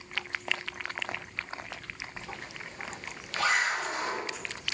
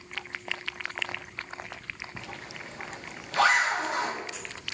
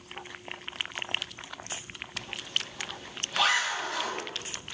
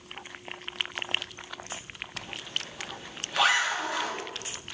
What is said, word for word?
(no speech)